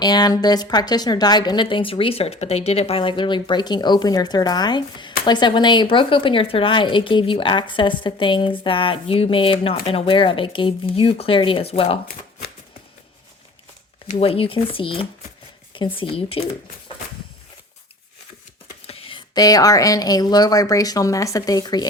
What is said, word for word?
And this practitioner dived into things to research, but they did it by like literally breaking open your third eye. Like I said, when they broke open your third eye, it gave you access to things that you may have not been aware of. It gave you clarity as well. Because what you can see can see you too. They are in a low vibrational mess that they create.